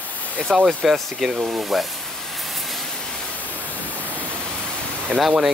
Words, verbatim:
it's always best to get it a little wet. And that one ain't